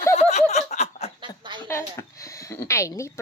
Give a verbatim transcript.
ไอ้นี่